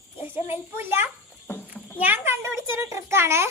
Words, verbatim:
വിഷമില്ല. ഞാൻ കണ്ടുപിടിച്ചൊരു ട്രിക്കാണ്.